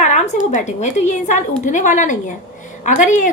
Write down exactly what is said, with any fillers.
आराम से वो बैठे हुए हैं, तो ये इंसान उठने वाला नहीं है। अगर ये